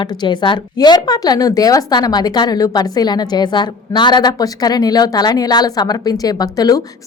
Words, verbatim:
చేశారు. ఏర్పాట్లను దేవస్థానం అధికారులు పరిశీలన చేశారు. నారద పుష్కరిణిలో తలనీలాలు సమర్పించే భక్తులు